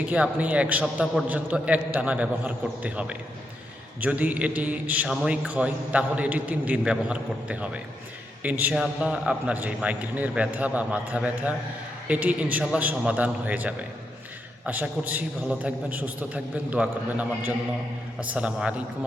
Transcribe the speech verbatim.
একে আপনি এক সপ্তাহ পর্যন্ত একটানা ব্যবহার করতে হবে। যদি এটি সাময়িক হয় তাহলে এটি তিন দিন ব্যবহার করতে হবে। ইনশাআল্লাহ আপনার যে মাইগ্রেনের ব্যথা বা মাথা ব্যথা এটি ইনশাআল্লাহ সমাধান হয়ে যাবে। আশা করছি ভালো থাকবেন, সুস্থ থাকবেন, দোয়া করবেন আমার জন্য। আসসালামু আলাইকুম।